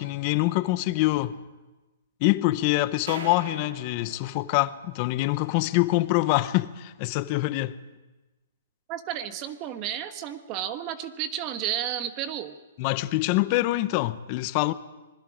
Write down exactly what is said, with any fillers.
que ninguém nunca conseguiu ir, porque a pessoa morre, né, de sufocar. Então ninguém nunca conseguiu comprovar essa teoria. Mas peraí, São Tomé, São Paulo, Machu Picchu onde? É no Peru? Machu Picchu é no Peru, então. Eles falam